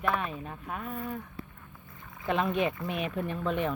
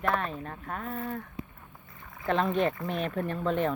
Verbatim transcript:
ได้นะคะกำลังแยกแม่เพิ่นยังบ่แล้ว